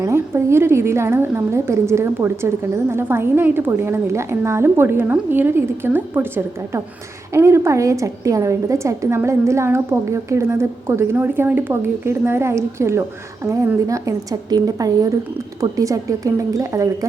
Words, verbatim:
അപ്പോൾ ഈ ഒരു രീതിയിലാണ് നമ്മൾ പെരിഞ്ജീരകം പൊടിച്ചെടുക്കേണ്ടത്. നല്ല ഫൈനായിട്ട് പൊടിയണമെന്നില്ല, എന്നാലും പൊടിയണം. ഈ ഒരു രീതിക്കൊന്ന് പൊടിച്ചെടുക്കുക കേട്ടോ. ഇനി ഒരു പഴയ ചട്ടിയാണ് വേണ്ടത്. ചട്ടി നമ്മൾ എന്തിലാണോ പുകയൊക്കെ ഇടുന്നത്, കൊതുകിന് ഓടിക്കാൻ വേണ്ടി പുകയൊക്കെ ഇടുന്നവരായിരിക്കുമല്ലോ. അങ്ങനെ എന്തിനാ ചട്ടീൻ്റെ പഴയൊരു പൊട്ടിയ ചട്ടിയൊക്കെ ഉണ്ടെങ്കിൽ അതെടുക്കാൻ